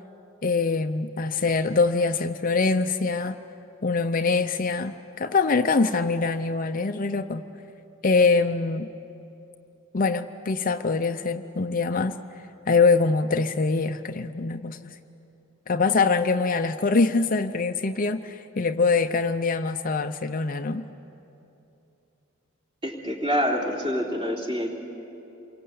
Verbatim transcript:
eh, hacer dos días en Florencia, uno en Venecia. Capaz me alcanza a Milán igual, ¿eh? Re loco. Em, bueno, Pisa podría ser un día más. Ahí voy como trece días, creo, una cosa así. Capaz arranqué muy a las corridas al principio y le puedo dedicar un día más a Barcelona, ¿no? Es que claro, por eso yo te lo decía.